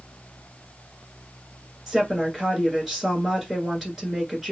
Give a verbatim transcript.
Stepan Arkadyevitch saw Matvey wanted to make a